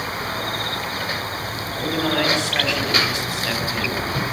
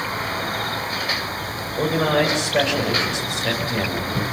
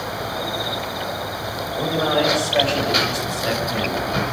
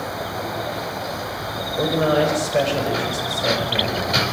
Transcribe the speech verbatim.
Organized special